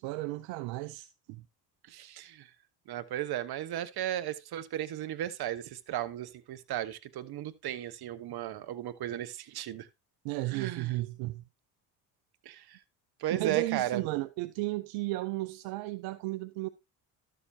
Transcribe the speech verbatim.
Bora, nunca mais. Ah, pois é, mas acho que é- são experiências universais, esses traumas, assim, com estágio. Acho que todo mundo tem, assim, alguma, alguma coisa nesse sentido. É, justo, justo. Pois Mas é é, isso, cara. mano. Eu tenho que almoçar e dar comida pro meu.